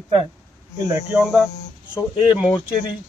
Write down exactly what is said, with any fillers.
ਕੀਤਾ ਇਹ ਲੈ ਕੇ ਆਉਣ ਦਾ। सो ये मोर्चे की